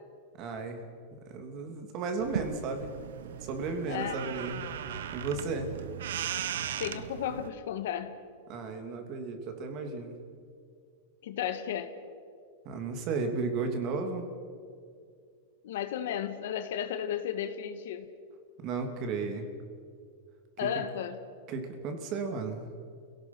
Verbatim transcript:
Ai, eu tô mais ou menos, sabe? Sobrevivendo essa vida. E você? Tenho fofoca pra te contar. Ai, eu não acredito, já até imagino. Que tu acha que é? Ah, não sei, brigou de novo? Mais ou menos, mas acho que dessa vez vai ser definitivo. Não creio. O que que, Ah, que que aconteceu, mano?